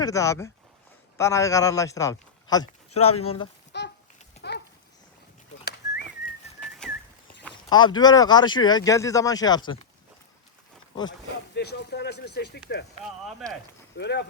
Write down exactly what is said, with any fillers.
Nerede abi? Danayı kararlaştıralım. Hadi sür abicim onu da. Abi düvele karışıyor ya. Geldiği zaman şey yapsın. beş altı tanesini seçtik de. Ya Ahmet. Öyle yap.